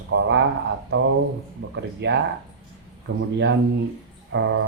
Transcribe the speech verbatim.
sekolah atau bekerja, kemudian eh,